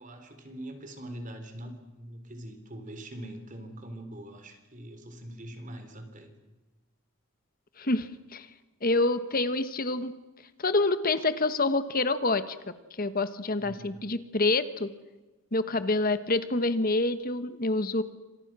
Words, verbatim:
Eu acho que minha personalidade na- no quesito vestimenta nunca mudou. Eu acho que eu sou simples demais até. Eu tenho um estilo. Todo mundo pensa que eu sou roqueira ou gótica, porque eu gosto de andar sempre Uhum. de preto. Meu cabelo é preto com vermelho. Eu uso